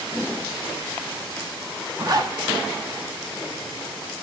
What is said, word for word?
(no speech)